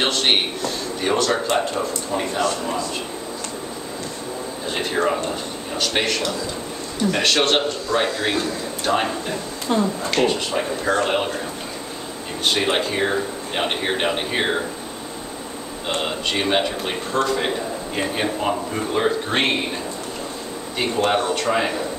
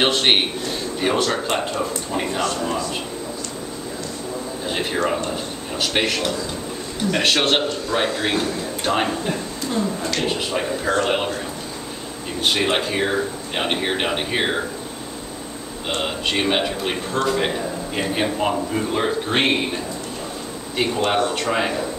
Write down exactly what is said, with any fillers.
You'll see the Ozark Plateau from twenty thousand miles, as if you're on the you know, space shuttle. And it shows up as a bright green diamond. I mean, it's just like a parallelogram. You can see like here, down to here, down to here, uh, geometrically perfect in, in, on Google Earth, green, equilateral triangle.